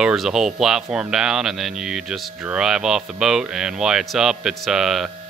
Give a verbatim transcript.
lowers the whole platform down, and then you just drive off the boat, and while it's up, it's uh,